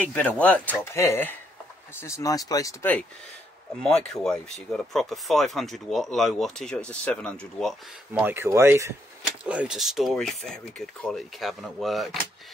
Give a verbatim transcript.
Big bit of worktop here. This is a nice place to be. A microwave, so you've got a proper five hundred watt low wattage. It's a seven hundred watt microwave. Loads of storage, very good quality cabinet work.